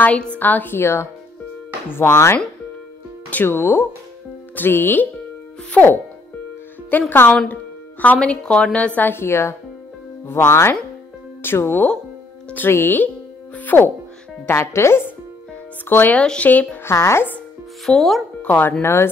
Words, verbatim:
Lights are here. One, two, three, four. Then count how many corners are here. One, two, three, four. That is, square shape has four corners.